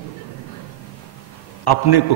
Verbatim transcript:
अपने को